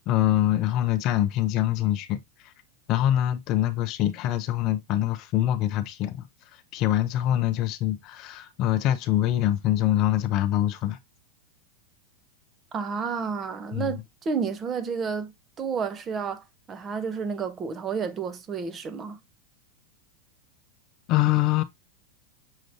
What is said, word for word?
嗯、然后呢加两片姜进去，然后呢等那个水开了之后呢，把那个浮沫给它撇了，撇完之后呢就是，呃再煮个一两分钟，然后呢再把它捞出来。啊，那嗯。就你说的这个剁是要把它就是那个骨头也剁碎是吗？嗯、